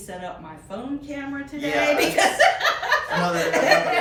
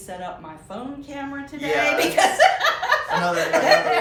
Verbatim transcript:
set up my phone camera today. Yeah. Because another day.